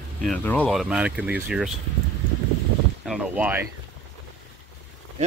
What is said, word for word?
Yeah, they're all automatic in these years. I don't know why.